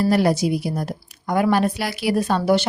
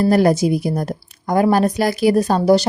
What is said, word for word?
എന്നല്ല ജീവിക്കുന്നത്. അവർ മനസ്സിലാക്കിയത് സന്തോഷം